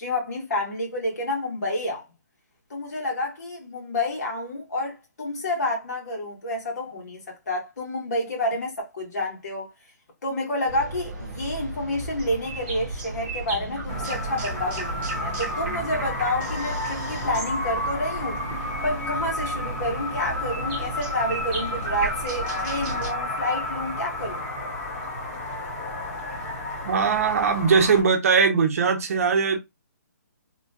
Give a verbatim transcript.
कि मैं अपनी फैमिली को लेके ना मुंबई आऊं। तो मुझे लगा कि मुंबई आऊं और तुमसे बात ना करूं तो ऐसा तो हो नहीं सकता, तुम मुंबई के बारे में सब कुछ जानते हो। तो मेरे को लगा कि ये इन्फॉर्मेशन लेने के लिए शहर के बारे में तुमसे अच्छा बंदा भी नहीं है। तो तुम मुझे बताओ कि मैं ट्रिप की प्लानिंग कर तो रही हूँ, पर कहाँ से शुरू करूँ, क्या करूँ, कैसे ट्रैवल करूँ, गुजरात से ट्रेन लूँ, फ्लाइट लूँ, क्या करूँ? हाँ, आप जैसे बताए गुजरात से आ रहे